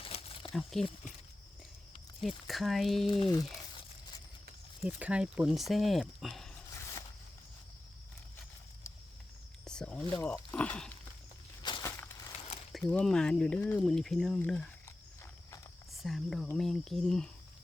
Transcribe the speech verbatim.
เอาเก็บเห็ดไข่เห็ดไข่ป่นแซ่บสองดอกถือว่าหมานอยู่เด้อมื้อนี้พี่น้องเด้อสามดอกแมงกิน